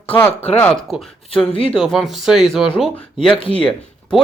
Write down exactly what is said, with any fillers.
кратко в цьому відео вам все ізложу, як є.